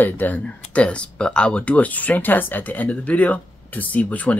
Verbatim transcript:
than this, but I will do a strength test at the end of the video to see which one